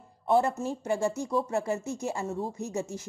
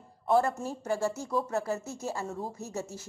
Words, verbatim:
और अपनी प्रगति को प्रकृति के अनुरूप ही गतिशील